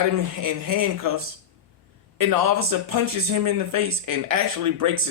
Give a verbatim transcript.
him in handcuffs, and the officer punches him in the face and actually breaks his